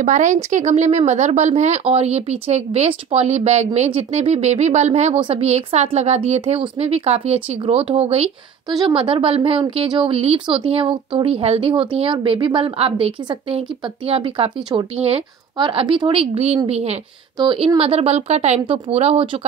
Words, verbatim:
बारह इंच के गमले में मदर बल्ब हैं और ये पीछे एक वेस्ट पॉली बैग में जितने भी बेबी बल्ब हैं वो सभी एक साथ लगा दिए थे, उसमें भी काफ़ी अच्छी ग्रोथ हो गई। तो जो मदर बल्ब हैं उनके जो लीव्स होती हैं वो थोड़ी हेल्दी होती हैं और बेबी बल्ब आप देख ही सकते हैं कि पत्तियां भी काफ़ी छोटी हैं और अभी थोड़ी ग्रीन भी हैं। तो इन मदर बल्ब का टाइम तो पूरा हो चुका